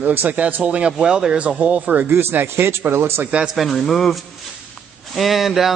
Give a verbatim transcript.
It looks like that's holding up well. There is a hole for a gooseneck hitch, but it looks like that's been removed. And down